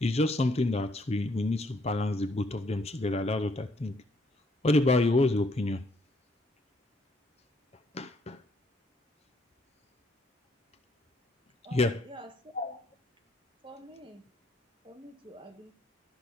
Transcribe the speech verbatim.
It's just something that we, we need to balance the both of them together. That's what I think. What about you? What's your opinion? Yeah. Oh, yeah. So for me, for me to agree.